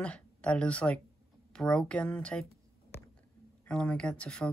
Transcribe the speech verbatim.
that is like broken type. Here, let me get to focus.